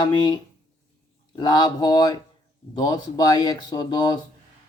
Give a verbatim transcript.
আমি লাভ হয় দশ বাই একশো দশ